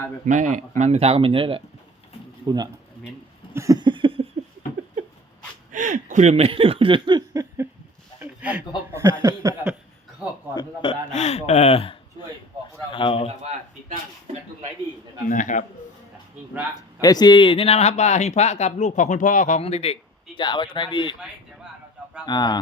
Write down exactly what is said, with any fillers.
ไม่มันมีทางก็เป็นเยอะแหละคุณอ่ะเม้นคุณเม้นคุณท่านก็ประมาณนี้นะครับก็ก่อนที่เราจะนะก็ช่วยบอกพวกเรานะครับว่าติดตั้งกันตรงไหนดีนะครับนะครับหิ้งพระเอฟซีนี่นะครับว่าหิ้งพระกับรูปของคุณพ่อของเด็กๆจะเอาไว้ตรงไหนดีแต่ว่าเราจะเอาพระ